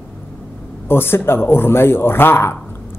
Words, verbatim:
oo si dhab u rumeeyo oo raaca